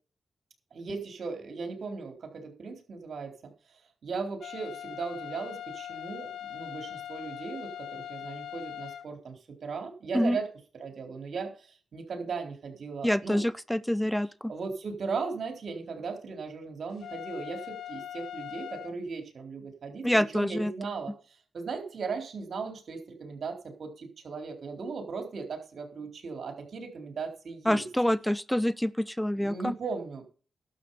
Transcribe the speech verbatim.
Есть ещё, я не помню, как этот принцип называется. Я вообще всегда удивлялась, почему, ну, большинство людей, вот которых я знаю, они ходят на спорт там с утра. Я Мгм. зарядку с утра делаю, но я никогда не ходила, Я тоже, ну кстати, зарядку. вот с утра, знаете, я никогда в тренажёрный зал не ходила. Я всё-таки из тех людей, которые вечером любят ходить. Я Причём я тоже не это знала. Вы знаете, я раньше не знала, что есть рекомендация под тип человека. Я думала, просто я так себя приучила, а такие рекомендации А есть. что это? Что за типы Не человека? помню.